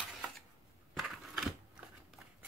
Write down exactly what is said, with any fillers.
(no speech)